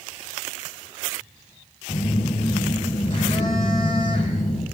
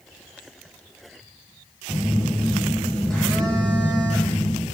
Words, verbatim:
(no speech)